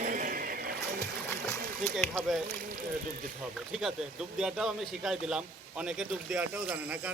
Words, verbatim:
ঠিক এইভাবে ডুব দিতে হবে। ঠিক আছে, ডুব দেওয়াটাও আমি শিখাই দিলাম, অনেকে ডুব দেওয়াটাও জানে না।